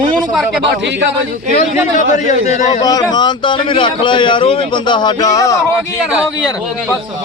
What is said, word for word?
phone ਕਰਕੇ ਬਸ ਠੀਕ ਆ ਬਾਈ ਮਾਨਤਾਨ ਵੀ ਰੱਖ ਲੈ ਯਾਰ ਉਹ ਵੀ ਬੰਦਾ ਸਾਡਾ ਹੋ ਗਈ ਯਾਰ ਹੋ ਗਈ ਯਾਰ ਬਸ